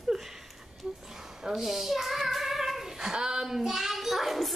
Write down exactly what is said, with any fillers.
Okay. Um, I'm